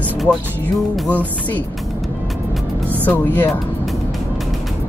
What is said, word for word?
what you will see. So yeah,